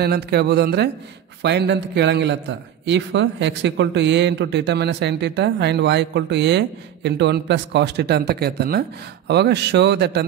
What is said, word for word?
ಏನಂತ ಕೇಳ್ಬೋದು ಅಂದರೆ ಫೈಂಡ್ ಅಂತ ಕೇಳಂಗಿಲ್ಲ ಅತ್ತ. If X equal to A into theta minus sine theta and Y equal to A into one plus cos theta ಅಂತ ಕೇಳ್ತಾನೆ. ಅವಾಗ ಶೋ ದಟ್